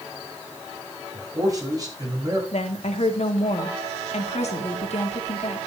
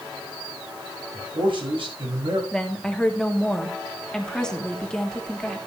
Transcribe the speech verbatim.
The horses in America. Then I heard no more, and presently began to think I